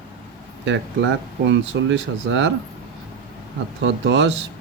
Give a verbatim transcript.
এক লাখ পঞ্চল্লিশ হাজার সাতশ দহ